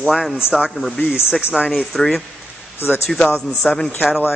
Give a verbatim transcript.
Len, stock number B six nine eight three. This is a two thousand seven Cadillac